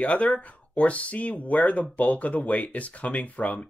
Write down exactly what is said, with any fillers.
the other, or see where the bulk of the weight is coming from